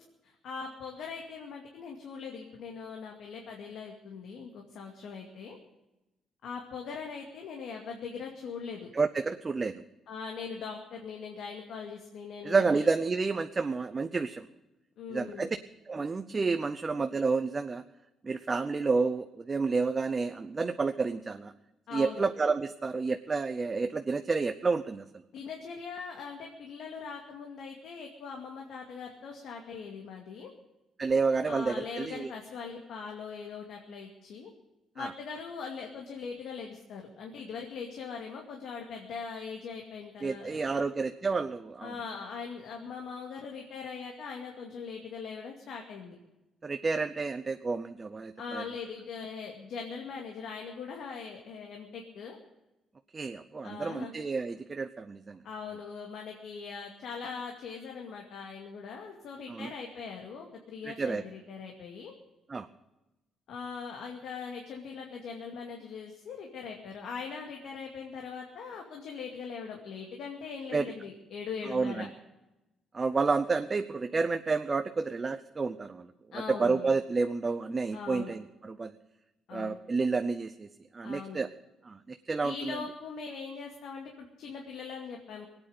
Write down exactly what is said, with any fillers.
ఆ పొగరైతే మటికి నేను చూడలేదు. ఇప్పుడు నేను నా పెళ్ళై పదేళ్లవుతుంది. ఇంకొక సంవత్సరం అయితే. ఆ పొగరనైతే నేను ఎవరి దగ్గర చూడలేదు. ఎవరి దగ్గర చూడలేదు. ఆ! నేను డాక్టర్‌ని, నేను గైనకాలజిస్ట్‌ని, నేను నిజంగానే ఇదని నర్స్‌ని. ఇది మంచి మ మంచి విషయం. నిజంగా. హ్మ్. అయితే మంచి మనుషుల మధ్యలో నిజంగా మీరు ఫ్యామిలీలో ఉదయం లేవగానే అందరిని పలకరించాలా? ఎట్లా అవును. ప్రారంభిస్తారు? ఎట్లా ఎ ఎట్లా దినచర్య ఎట్లా ఉంటుందసలు? దినచర్య అంటే పిల్లలు రాకముందయితే ఎక్కువ అమ్మమ్మ, తాతగారితో స్టార్ట్ అయ్యేది మాది. లేవగానే ఆ! వాళ్ళ దగ్గరికెళ్ళి లేవగానే ఫస్ట్ వాళ్ళకి పాలో ఏదో ఒకటి అట్లా ఇచ్చి, మా ఆ! అత్తగారు లే కొంచెం లేట్‌గా లెగుస్తారు. అంటే ఇదివరకు లేచేవారేమో కొంచెం ఆవిడ పెద్ద ఏజ్ అయిపోయిన తర్వా ఈ ఆరోగ్యరీత్యా వాళ్ళు ఆ! అవును. ఆయన మా మామగారు రిటైర్ అయ్యాక ఆయన కొంచెం లేట్‌గా లేవడం స్టార్ట్ అయింది. రిటైర్ అంటే, అంటే గవర్నమెంట్ జాబా? లేకపోతే ఆ! ప్రైవేటా? లేదు. జ జనరల్ మేనేజర్ ఆయన గూడా ఎ ఎంటెక్. ఓకే. అబ్బో! అందరూ ఆ! మంచి ఎడ్యుకేటెడ్ ఫ్యామిలీ నిజంగా. అవును. మనకి ఆహ్, చాలా చేశారనమాట ఆయన గూడా. సో, అవును. రిటైర్ అయిపోయారు. ఒక మూడు ఇయర్స్ రిటైర్ అయింది అయిపోయారు. రిటైర్ అయిపోయి. ఆ! ఆహ్, ఇంకా హెచ్ఎంటీలో అట్లా జనరల్ మేనేజర్ చేసి రిటైర్ అయిపోయారు. ఆయన రిటైర్ అయిపోయిన తర్వాత కొంచెం లేట్‌గా లేవడం. లేట్‌గా అంటే ఏం లేట్‌గా. లేదులెండి. ఏడు, ఏడున్నర. అవునులెండి. ఆ! వాళ్ళంతా అంటే ఇప్పుడు రిటైర్మెంట్ టైమ్ కాబట్టి కొద్దిగా రిలాక్స్‌గా ఉంటారు వాళ్ళకు. అంటే బరువు అవును. బాధ్యతలేముండవు. అన్నీ అవును. అయిపోయుంటాయి. బరువు బాధ్య ఆహ్, అవును. పెళ్ళిళ్ళన్నీ చేసేసి. ఆ! నెక్స్ట్ అవును. ఆ! నెక్స్ట్ ఎలా ఉంటుందండి? ఈలోపు మేమేం చేస్తామంటే ఇప్పుడు చిన్న పిల్లలని చెప్పాం